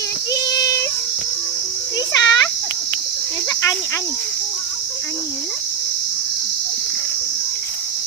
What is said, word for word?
fish fish आणि आणि आणि